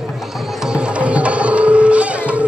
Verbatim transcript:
(no speech)